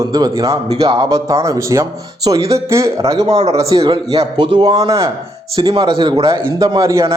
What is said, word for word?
வந்து பார்த்தீங்கன்னா மிக ஆபத்தான விஷயம். ஸோ இதுக்கு ரகுமானோட ரசிகர்கள் ஏன் பொதுவான சினிமா ரசிகர்கள் கூட இந்த மாதிரியான